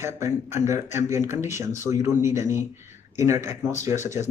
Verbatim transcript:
happen under ambient conditions, so you don't need any inert atmosphere such as